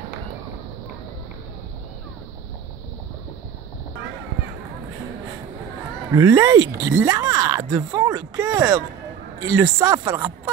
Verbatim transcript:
Le lait est glas devant le cœur. Ils le savent, faudra pas.